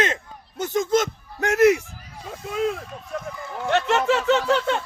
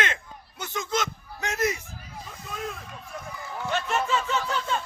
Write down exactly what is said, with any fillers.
Musugut medis.